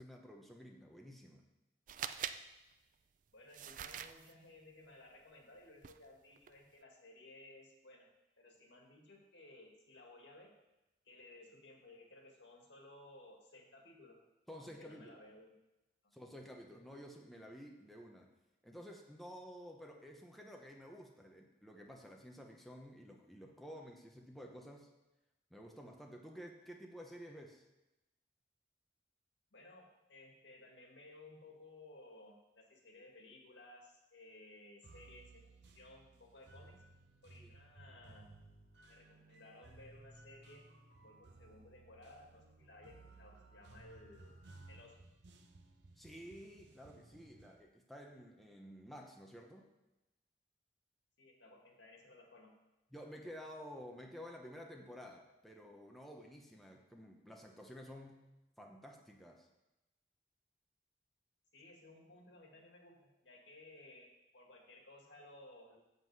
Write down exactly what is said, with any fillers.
Una producción gringa, buenísima. Bueno, yo tengo mucha gente que me la ha recomendado y lo único que han dicho es que la serie es buena, pero sí me han dicho que si la voy a ver, que le dé su tiempo, ya que creo que son solo seis capítulos. Son seis capítulos. Son seis capítulos. No, yo me la vi de una. Entonces, no, pero es un género que a mí me gusta. Lo que pasa, la ciencia ficción y los, y los cómics y ese tipo de cosas me gustan bastante. ¿Tú qué, qué tipo de series ves? Bueno, este, también veo un poco las series de películas, eh, series de ficción, un poco de cómics. Ahorita me recomendaron ver una serie por segunda temporada, no sé si la hayan escuchado, se llama El, el Oso. Sí, claro que sí, la, está en, en Max, ¿no es cierto? Sí, está, está en esa plataforma. Yo me he quedado, me he quedado en la primera temporada, pero no, buenísima, las actuaciones son fantásticas. Sí, ese es un punto que a mí también me gusta, ya que por cualquier cosa lo,